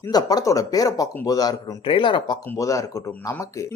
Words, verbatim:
இந்த படத்தோட பேரை பார்க்கும் போதா இருக்கட்டும், ட்ரெய்லரை பார்க்கும் போதா இருக்கட்டும், நமக்கு